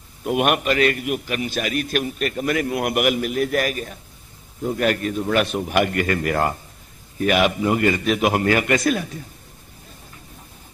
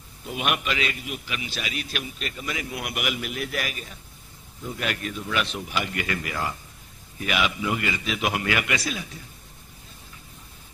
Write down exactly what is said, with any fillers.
तो वहां पर एक जो कर्मचारी थे उनके कमरे में वहां बगल में ले जाया गया। तो कहा कि तो बड़ा सौभाग्य है मेरा कि आप न गिरते तो हम यहां कैसे लाते।